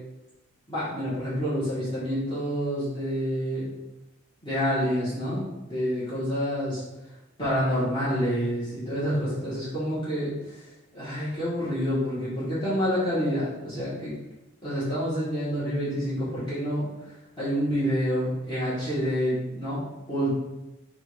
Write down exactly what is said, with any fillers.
Va, mira, por ejemplo, los avistamientos de, de aliens, ¿no? De, de cosas paranormales y todas esas cosas. Es como que, ay, qué aburrido, porque ¿por qué tan mala calidad? O sea, que, o sea, estamos en el dos mil veinticinco, ¿por qué no hay un video en H D, ¿no?